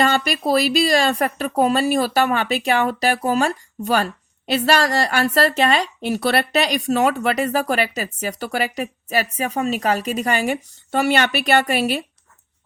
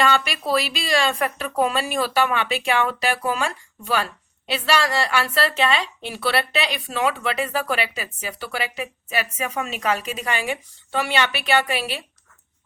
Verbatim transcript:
जहाँ पे कोई भी फैक्टर कॉमन नहीं होता वहां पे क्या होता है common one. Is the answer क्या है इनकरेक्ट है। If not what is the correct HCF, तो करेक्ट एचसीएफ हम निकाल के दिखाएंगे। तो हम यहाँ पे क्या करेंगे